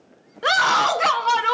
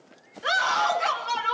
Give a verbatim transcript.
Oh, God!